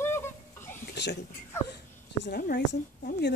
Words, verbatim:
She said, I'm racing. I'm getting